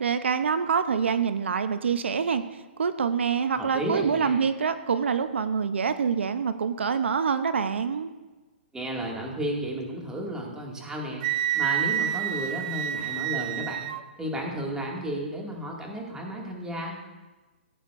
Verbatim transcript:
Để cả nhóm có thời gian nhìn lại và chia sẻ hen. Cuối tuần nè, hoặc Hợp là lý đó cuối buổi làm nha. việc đó cũng là lúc mọi người dễ thư giãn và cũng cởi mở hơn đó bạn. Nghe lời bạn khuyên vậy mình cũng thử lần coi làm sao nè. Mà nếu mà có người á hơi ngại mở lời đó bạn, thì bạn thường làm gì để mà họ cảm thấy thoải mái tham gia?